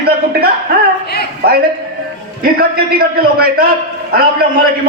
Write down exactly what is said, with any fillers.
कुठे का पाहिलं इकडचे तिकडचे लोक येतात आणि आपल्या मराठी